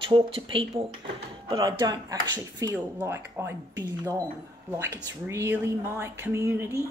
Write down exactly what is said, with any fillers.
talk to people, but I don't actually feel like I belong, like it's really my community.